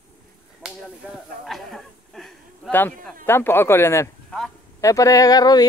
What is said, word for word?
Tampoco, Leonel. Es para agarrar